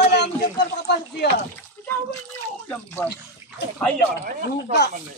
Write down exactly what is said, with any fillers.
Wala mo dyan ka makapasok siya. Bitawan niyo. Ulam ba? Kaya. Luga.